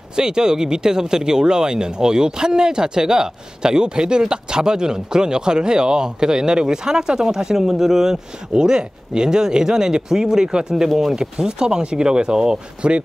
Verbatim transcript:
써 있죠. 여기 밑에서부터 이렇게 올라와 있는 어, 요 판넬 자체가 자, 요 베드를 딱 잡아주는 그런 역할을 해요. 그래서 옛날에 우리 산악자전거 타시는 분들은 오래 예전, 예전에 이제 V 브레이크 같은 데 보면 이렇게 부스터 방식이라고 해서 브레이크